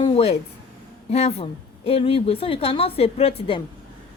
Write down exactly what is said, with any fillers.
word, heaven, eluigwe. So you cannot separate them.